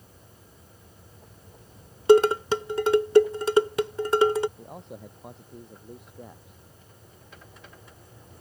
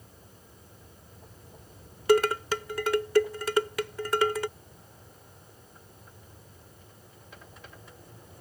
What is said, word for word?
We also had quantities of loose scraps.